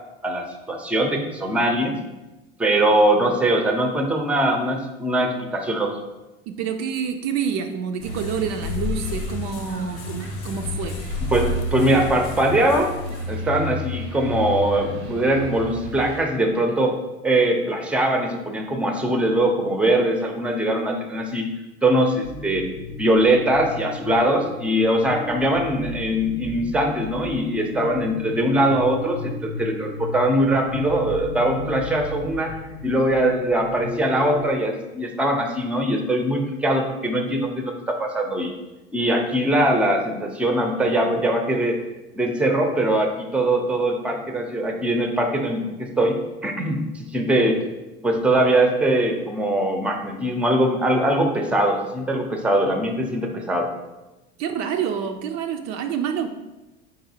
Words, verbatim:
a la situación de que son aliens, pero no sé, o sea, no encuentro una, una, una explicación lógica. ¿Y pero qué, qué veías? ¿Como de qué color eran las luces? ¿Cómo, cómo fue? Pues, pues mira, parpadeaban, estaban así como, eran como luces blancas y de pronto eh, flasheaban y se ponían como azules, luego como verdes, algunas llegaron a tener así tonos este, violetas y azulados y, o sea, cambiaban en, en instantes, ¿no? Y, y estaban entre, de un lado a otro, se teletransportaban muy rápido, daba un flashazo una y luego ya aparecía la otra y, y estaban así, ¿no? Y estoy muy picado porque no entiendo qué es lo que está pasando y, y aquí la, la sensación, ahorita ya, ya bajé de, del cerro, pero aquí todo, todo el parque, aquí en el parque en el que estoy, se siente pues todavía este como magnetismo, algo, algo, algo pesado, se siente algo pesado, el ambiente se siente pesado. Qué raro, qué raro esto. ¿Alguien más lo,